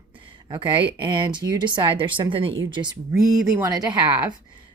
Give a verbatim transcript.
okay, and you decide there's something that you just really wanted to have,